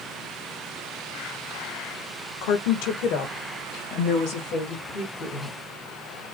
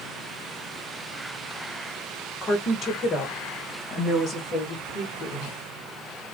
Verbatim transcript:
Carton took it up, and there was a folded paper in it.